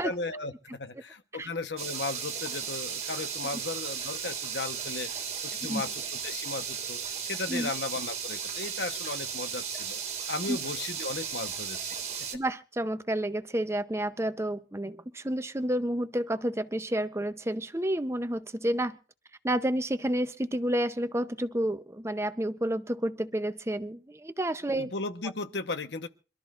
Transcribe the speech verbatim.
ওখানে ওখানে সবাই মাছ ধরতে যেত। কারো একটু মাছ ধর দরকার একটু জাল ফেলে কিছু মাছ উঠতো, দেশি মাছ উঠতো। সেটা দিয়ে রান্না-বান্না করে খেত। এটা আসলে অনেক মজার ছিল। আমিও বড়শি দিয়ে অনেক মাছ ধরেছি। বাহ! চমৎকার লেগেছে যে আপনি এত, এত মানে খুব সুন্দর, সুন্দর মুহূর্তের কথা যে আপনি শেয়ার করেছেন। শুনেই মনে হচ্ছে যে না, না জানি সেখানের স্মৃতিগুলাই আসলে কতটুকু মানে আপনি উপলব্ধ করতে পেরেছেন। এটা আসলে উপলব্ধি করতে পারি কিন্তু